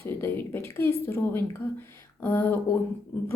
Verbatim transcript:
дають батьки, здоровенька.